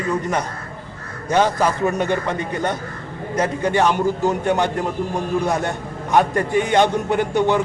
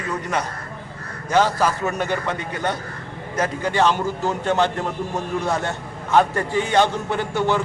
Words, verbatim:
योजना ह्या सासवड नगरपालिकेला त्या ठिकाणी अमृत दोनच्या माध्यमातून मंजूर झाल्या. आज त्याचेही अजूनपर्यंत वर्ग